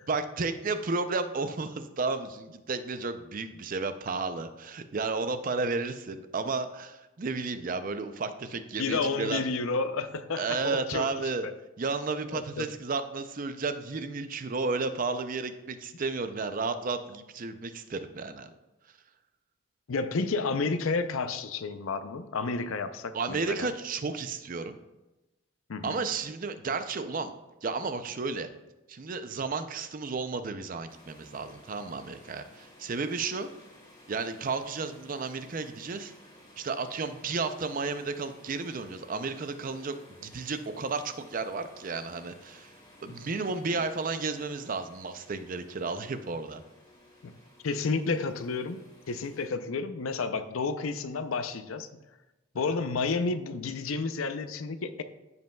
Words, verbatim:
Bak tekne problem olmaz tamam mı? Çünkü tekne çok büyük bir şey ve pahalı. Yani ona para verirsin ama ne bileyim ya böyle ufak tefek yeme Bira on içmeler. bir euro. Evet Çok abi işte. yanına bir patates kızartması söyleyeceğim yirmi üç euro öyle pahalı bir yere gitmek istemiyorum yani rahat rahat gidip içebilmek isterim yani. Ya peki Amerika'ya karşı şeyin var mı? Amerika yapsak mesela. Amerika çok istiyorum. Hı hı. ama şimdi gerçi ulan ya ama bak şöyle şimdi zaman kısıtımız olmadığı bir zaman gitmemiz lazım tamam mı Amerika'ya? Sebebi şu yani kalkacağız buradan Amerika'ya gideceğiz. İşte atıyorum bir hafta Miami'de kalıp geri mi döneceğiz? Amerika'da kalınca gidilecek o kadar çok yer var ki yani hani minimum bir ay falan gezmemiz lazım Mustang'leri kiralayıp orada. Kesinlikle katılıyorum. Kesinlikle katılıyorum. Mesela bak doğu kıyısından başlayacağız. Bu arada Miami bu gideceğimiz yerler içindeki